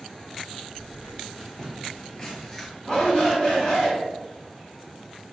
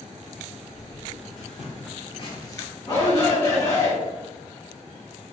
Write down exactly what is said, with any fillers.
(no speech)